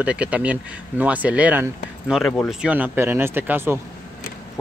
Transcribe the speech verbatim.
de que también no aceleran, no revolucionan, pero en este caso